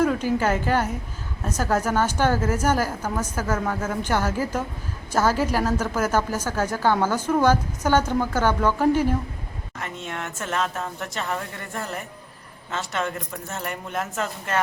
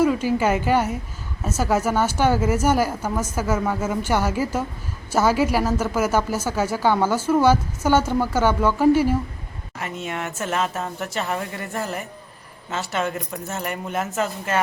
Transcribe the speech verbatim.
Routine काय काय आहे आणि सकाळचा नाश्ता वगैरे झाला आहे. आता मस्त गरमागरम चहा घेतो. चहा घेतल्यानंतर परत आपल्या सकाळच्या कामाला सुरुवात. चला तर मग करा ब्लॉग कंटिन्यू. आणि चला आता आमचा चहा वगैरे झाला आहे, नाश्ता वगैरे पण झाला आहे. मुलांचा अजून काय